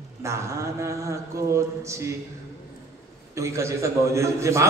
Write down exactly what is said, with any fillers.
나나 꽃이 여기까지 일단 뭐 이제 마음